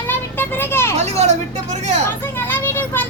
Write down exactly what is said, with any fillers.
எல்லாம் விட்ட பிறகு பள்ளிக்கூடம் விட்ட பிறகு பசங்க எல்லாம் வீட்டுக்கு